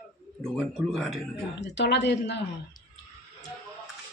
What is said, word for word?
দোকান খুলুক আটে তলা দিয়ে না